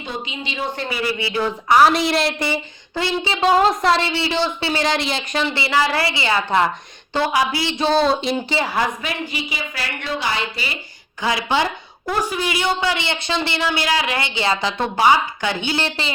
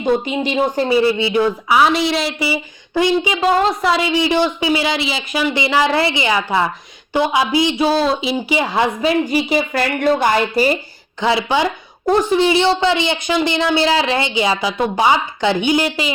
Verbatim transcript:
दो तीन दिनों से मेरे वीडियोस आ नहीं रहे थे, तो इनके बहुत सारे वीडियोस पे मेरा रिएक्शन देना रह गया था। तो अभी जो इनके हस्बैंड जी के फ्रेंड लोग आए थे घर पर, उस वीडियो पर रिएक्शन देना मेरा रह गया था, तो बात कर ही लेते हैं।